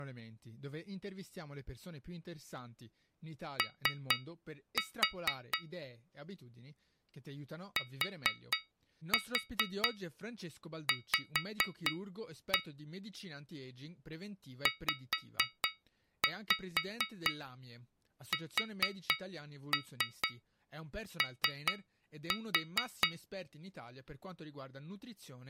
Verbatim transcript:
Elementi, dove intervistiamo le persone più interessanti in Italia e nel mondo per estrapolare idee e abitudini che ti aiutano a vivere meglio. Il nostro ospite di oggi è Francesco Balducci, un medico chirurgo esperto di medicina anti-aging preventiva e predittiva. È anche presidente dell'A M I E, Associazione Medici Italiani Evoluzionisti. È un personal trainer ed è uno dei massimi esperti in Italia per quanto riguarda nutrizione